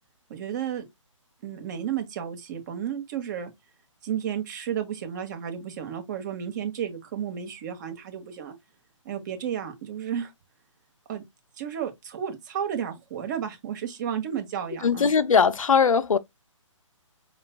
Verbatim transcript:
我觉得，嗯，没那么娇气，甭就是今天吃的不行了，小孩儿就不行了，或者说明天这个科目没学，好像他就不行了。哎呦，别这样，就是呃，就是凑操着点儿活着吧，我是希望这么教养嗯，就啊。是比较糙热或